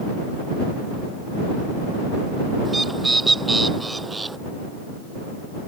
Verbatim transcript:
(no speech)